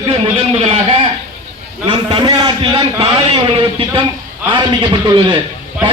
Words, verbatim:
முதன் முதலாக நம் தமிழ்நாட்டில் தான் காலை உணவு திட்டம் ஆரம்பிக்கப்பட்டுள்ளது.